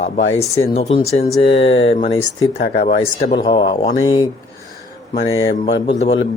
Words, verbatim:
বা এই নতুন চেঞ্জে মানে স্থির থাকা বা স্টেবল হওয়া অনেক মানে বলতে বলে